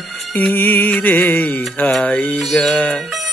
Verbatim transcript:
রে হাইগা